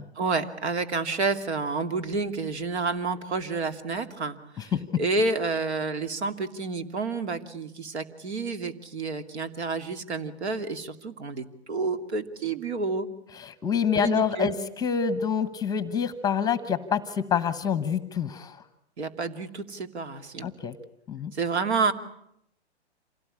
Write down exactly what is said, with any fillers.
Ouais, avec un chef en en bout de ligne qui est généralement proche de la fenêtre et heu, les cent petits nippons, bah, qui qui s'activent et qui, heu, qui interagissent comme ils peuvent et surtout qui ont des tout petits bureaux, Oui, mais alors, minuscules. est-ce que donc tu veux dire par là qu'il y a pas de séparation du tout? Il y a pas du tout de séparation. OK. Mmh mh. C'est vraiment un